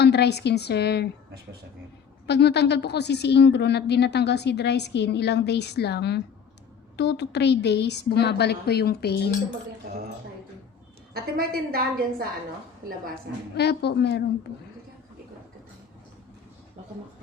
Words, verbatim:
Ang dry skin, sir. Mas masakit. Pag natanggal po kasi si Ingron at di natanggal si dry skin, ilang days lang, two to three days, bumabalik po yung pain. Uh, Ate, may tindahan dyan sa ano? Labasan? Eh po, meron po.